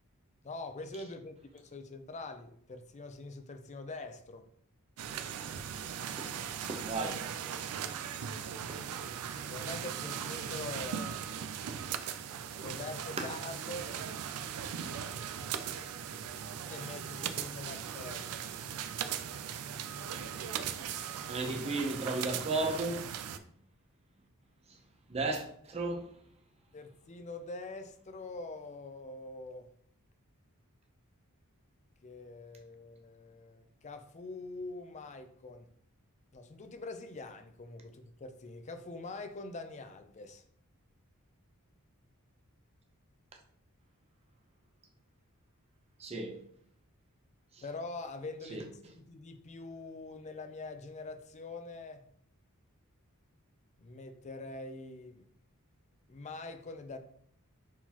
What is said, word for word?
No, questi sono due difensori centrali, terzino sinistro e terzino destro. Vai. Guardate che Roberto Carlo e mezzo secondo Marcello. Anche qui mi trovi d'accordo. Destro. Terzino destro. Che... Cafu, Maicon. No, sono tutti brasiliani comunque, tutti terzini. Cafu, Maicon, Dani Alves. Sì. Però avendoli sì. di più nella mia generazione metterei Maicon e, da